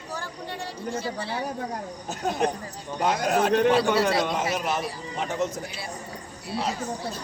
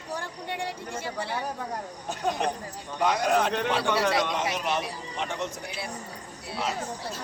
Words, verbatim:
బాగా